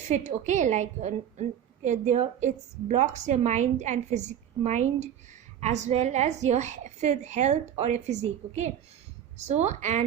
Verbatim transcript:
fit, okay, like uh, there it blocks your mind and physic mind as well as your health or your physique, okay. So and